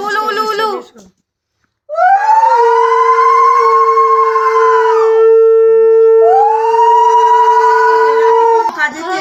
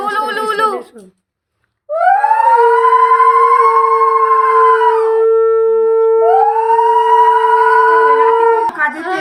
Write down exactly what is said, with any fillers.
উলু উলু উলু কাজে